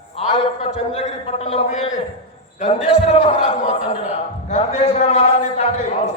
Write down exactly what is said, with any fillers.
ఆ యొక్క చంద్రగిరి పట్టణం వేలి గంధేశ్వర మహారాజు మా తండ్రి గంధేశ్వర మహారాజు తండ్రి